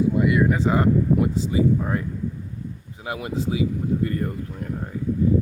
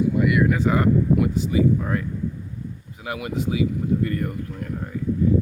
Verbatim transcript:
my ear, and that's how I went to sleep, all right? So I went to sleep with the videos playing, all right?